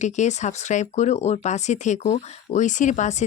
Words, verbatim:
চ্যানেলটিকে সাবস্ক্রাইব করে ওর পাশে থেকো, ঐশীর পাশে